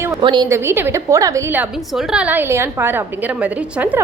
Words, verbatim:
உன்னை இந்த வீட்டை விட்டு போடா வெளியில அப்படின்னு சொல்றாளா இல்லையான்னு பாரு அப்படிங்கிற மாதிரி சந்திரா